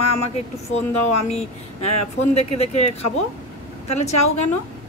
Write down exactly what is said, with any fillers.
মা আমাকে একটু ফোন দাও, আমি ফোন দেখে দেখে খাবো। তাহলে চাও কেন?